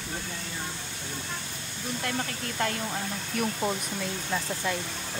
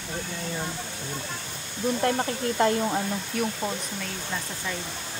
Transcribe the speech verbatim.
Doon tayo makikita yung ano, yung falls may nasa side.